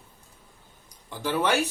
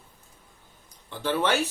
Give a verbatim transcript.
Otherwise,